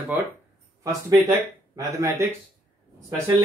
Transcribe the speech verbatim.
about first B Tech Mathematics special